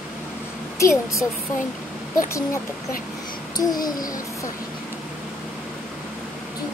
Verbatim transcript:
Feeling so fine, looking at the ground, doing it fine.